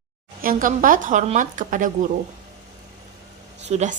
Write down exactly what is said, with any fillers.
Yang keempat, hormat kepada guru. Sudah